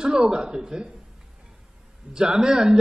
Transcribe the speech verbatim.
लोग आते थे, जाने अनजाने